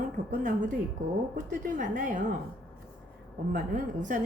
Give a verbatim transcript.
벚꽃나무도 있고 꽃들도 많아요. 엄마는 우선은